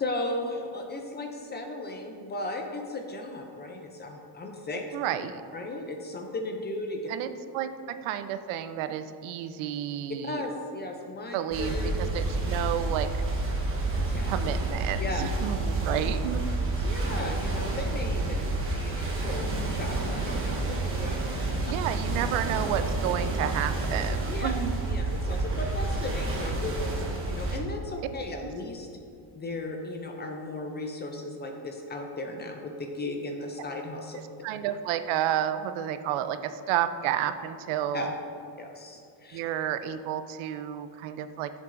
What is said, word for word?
So, uh, it's like settling, but it's a job, right? It's I'm I'm thankful, Right. right? It's something to do to get And it's like the kind of thing that is easy Yes, yes, my to leave because there's no, like, commitment, Yes. right? Yeah, you know, they may even be close to child, you know, so whatever. Yeah, you never know what's going to happen. Yeah, yeah, so but that's the nature of it, you know, and that's It okay, at least there, you know, are more resources like this out there now with the gig and the side hustle, is you kind of know? like a what do they call it? Like a stopgap Yeah, until yes. you're able to kind of, like